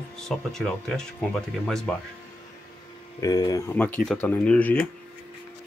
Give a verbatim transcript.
só para tirar o teste com a bateria mais baixa. É, a Makita está na energia,